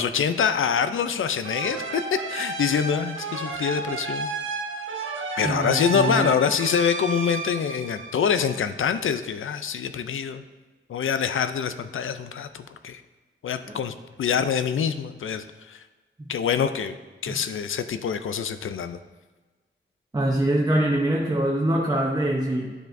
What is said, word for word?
ochenta a Arnold Schwarzenegger diciendo, ah, es que sufría depresión. Pero ahora sí es normal, ahora sí se ve comúnmente en, en actores, en cantantes, que ah, estoy deprimido, me voy a alejar de las pantallas un rato porque voy a cuidarme de mí mismo. Entonces, qué bueno que, que ese, ese tipo de cosas se estén dando. Así es, Gabriel, y mira que vos lo acabas de decir.